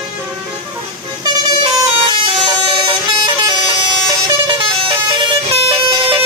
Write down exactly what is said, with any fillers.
(no speech)